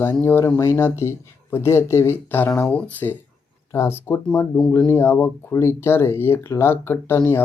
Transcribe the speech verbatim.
જાન્યુઆરી મહિનાથી વધે તેવી ધારણાઓ છે। રાજકોટમાં ડુંગળીની આવક ખુલી ત્યારે એક લાખ કટ્ટાની